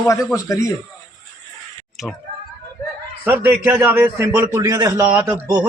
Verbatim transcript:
ਵਾਸਤੇ ਕੁਝ ਕਰੀਏ। ਸਰ ਦੇਖਿਆ ਜਾਵੇ ਸਿੰਬਲ ਕੁੱਲੀਆਂ ਦੇ ਹਾਲਾਤ ਬਹੁਤ